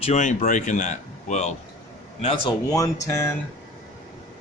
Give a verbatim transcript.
You ain't breaking that weld. And that's a one ten